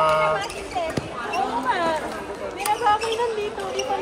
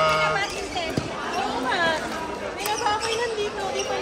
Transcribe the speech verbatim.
Uh,